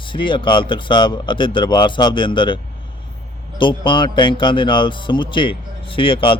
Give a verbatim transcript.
ਸ੍ਰੀ ਅਕਾਲ ਤਖਤ ਸਾਹਿਬ ਅਤੇ ਦਰਬਾਰ ਸਾਹਿਬ ਦੇ ਅੰਦਰ ਤੋਪਾਂ ਟੈਂਕਾਂ ਦੇ ਨਾਲ ਸਮੁੱਚੇ ਸ੍ਰੀ ਅਕਾਲ